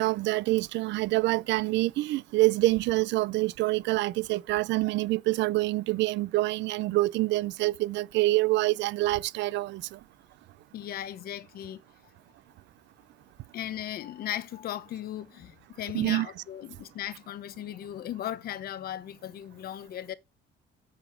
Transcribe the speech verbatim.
of that hist- Hyderabad can be residentials of the historical I T sectors, and many people are going to be employing and growing themselves in the career wise and the lifestyle also. Yeah, exactly. And uh, nice to talk to you, Femina. Yeah. Also, it's nice conversation with you about Hyderabad because you belong there. That